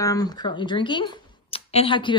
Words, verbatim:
I'm currently drinking. And how cute